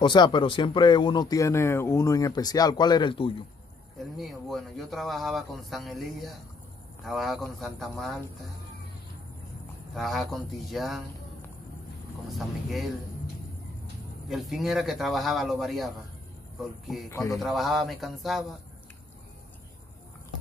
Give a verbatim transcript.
O sea, pero siempre uno tiene uno en especial. ¿Cuál era el tuyo? El mío, bueno, yo trabajaba con San Elías, trabajaba con Santa Marta, trabajaba con Tillán, con San Miguel. El fin era que trabajaba, lo variaba, porque okay. Cuando trabajaba me cansaba